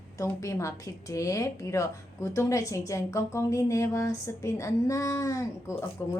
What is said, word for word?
သုံးပေးမှာဖြစ်တယ်ပြီးတော့ကိုသုံးတဲ့ချိန်ကျရင်ကောင်းကောင်းလေးနဲ့ပါစပင်အနံ့ကိုအကုန်